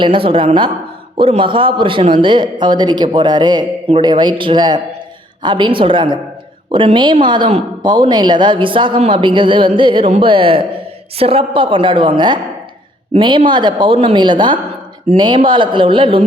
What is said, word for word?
என்ன சொல்கிறாங்கன்னா, ஒரு மகாபுருஷன் வந்து அவதரிக்க போகிறாரு உங்களுடைய வயிற்றில் அப்படின்னு சொல்கிறாங்க. ஒரு மே மாதம் பௌர்ணமியில், அதாவது விசாகம் அப்படிங்கிறது வந்து ரொம்ப சிறப்பாக கொண்டாடுவாங்க. மே மாத பௌர்ணமியில் தான் நேபாளத்தில் உள்ள லும்பி